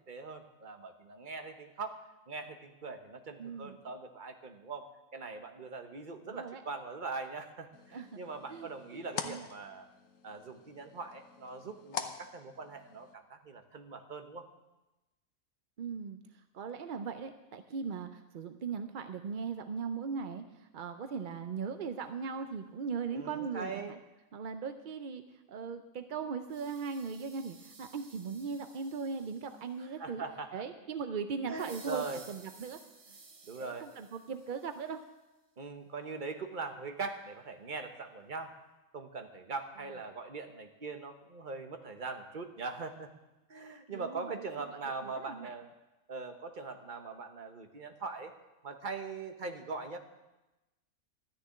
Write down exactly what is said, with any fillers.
tế hơn, là bởi vì là nghe thấy tiếng khóc, nghe thấy tiếng cười thì nó chân thực hơn Ừm. so với việc là icon, đúng không? Cái này bạn đưa ra ví dụ rất là Đúng trực đấy. quan và rất là hay nhá. Nhưng mà bạn có đồng ý là cái việc mà, à, dùng tin nhắn thoại ấy, nó giúp các cái mối quan hệ nó cảm giác như là thân mật hơn, đúng không? Ừm, có lẽ là vậy đấy. Tại khi mà sử dụng tin nhắn thoại được nghe giọng nhau mỗi ngày ấy, ờ, có thể là nhớ về giọng nhau thì cũng nhớ đến Ừm, con người chẳng hạn. hay. Hoặc là đôi khi thì, ờ, cái câu hồi xưa hai người yêu nhau thì "À, anh chỉ muốn nghe giọng em thôi, đến gặp anh đi" các thứ. Đấy, khi mà gửi tin nhắn thoại thì thôi, Rồi. chả cần gặp nữa, Đúng đấy, rồi. không cần có kiếm cớ gặp nữa đâu. Ừm, coi như đấy cũng là một cái cách để có thể nghe được giọng của nhau, không cần phải gặp hay Ừm. là gọi điện này kia nó cũng hơi mất thời gian một chút nhỉ? Nhưng mà Đúng có cái rồi, trường cuộc hợp gọi điện nào thì mà rất là bạn, nhanh. à, ờ, có trường hợp nào mà bạn, à, gửi tin nhắn thoại ấy, mà thay thay vì gọi nhá